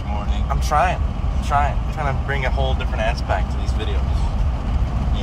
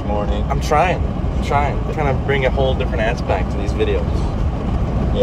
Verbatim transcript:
Morning. I'm trying. I'm trying. I'm trying to bring a whole different aspect to these videos.